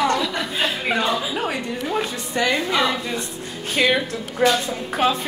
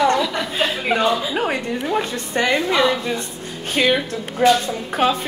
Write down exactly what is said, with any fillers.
No, no, it is. We were just staying. We were just here to grab some coffee.